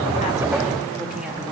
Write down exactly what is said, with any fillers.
That's what we're looking at.